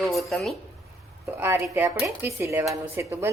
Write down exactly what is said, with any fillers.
જોવો તમે તો આ રીતે આપણે પીસી લેવાનું છે. તો